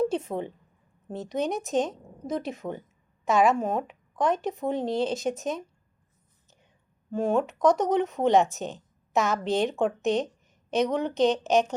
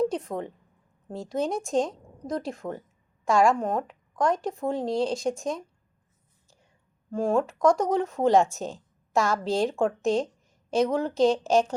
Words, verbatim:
তিনটি ফুল। মিতু এনেছে দুটি ফুল। তারা মোট কয়টি ফুল নিয়ে এসেছে? মোট কতগুলো ফুল আছে তা বের করতে এগুলোকে এক